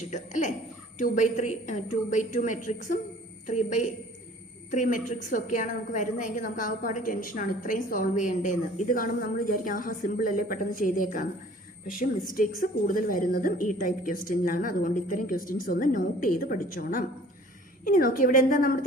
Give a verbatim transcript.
അല്ലേ to by three to by two മെട്രിക്സും three by three മെട്രിക്സും ഒക്കെയാണ് നമുക്ക് വരുന്നതെങ്കിൽ നമുക്ക് ആകെപ്പാട് ടെൻഷനാണ് ഇത്രയും സോൾവ് ചെയ്യേണ്ടതെന്ന്. ഇത് കാണുമ്പോൾ നമ്മൾ വിചാരിക്കും ആഹാ സിമ്പിൾ അല്ലേ പെട്ടെന്ന് ചെയ്തേക്കാന്ന്. പക്ഷേ മിസ്റ്റേക്സ് കൂടുതൽ വരുന്നതും ഈ ടൈപ്പ് ക്വസ്റ്റ്യനിലാണ്. അതുകൊണ്ട് ഇത്തരം ക്വസ്റ്റ്യൻസ് ഒന്ന് നോട്ട് ചെയ്ത് പഠിച്ചോണം. ഇനി നോക്കി ഇവിടെ എന്താ നമ്മുടെ